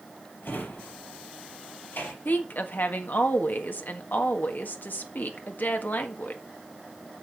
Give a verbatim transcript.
Think of having always and always to speak a dead language.